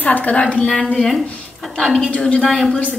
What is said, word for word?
saat kadar dinlendirin. Hatta bir gece önceden yapılırsa